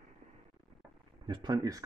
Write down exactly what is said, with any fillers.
There's plenty of